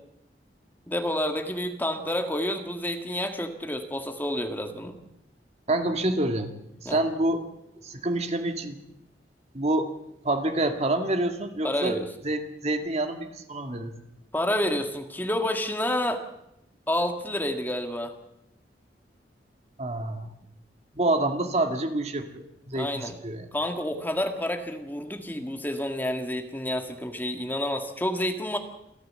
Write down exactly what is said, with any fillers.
Depolardaki büyük tanklara koyuyoruz. Bu zeytinyağı çöktürüyoruz. Posası oluyor biraz bunun. Kanka bir şey soracağım. Sen evet. bu sıkım işlemi için bu fabrikaya para mı veriyorsun yoksa zey zeytinyağının bir kısmını mı veriyorsun? Para veriyorsun. Kilo başına altı liraydı galiba. Ha. Bu adam da sadece bu işi yapıyor. Zeytin Aynen. sıkıyor yani. Kanka o kadar para kır vurdu ki bu sezon yani zeytinyağı sıkım şeyi, inanamazsın. Çok zeytin var.